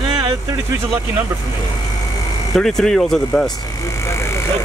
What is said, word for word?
Eh, thirty-three is a lucky number for me. thirty-three-year-olds are the best.